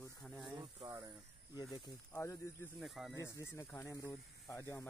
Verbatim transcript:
अमरूद खाने आए हैं, खा रहे हैं। ये देखें, आज जिस जिसने खाने जिस जिसने खाने अमरूद आ जाओ हमारे